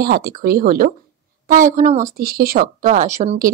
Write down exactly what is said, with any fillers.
হাতে খড়ি হলো তা এখনো মস্তিষ্কে শক্ত আসন